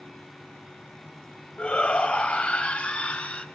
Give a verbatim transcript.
(no speech)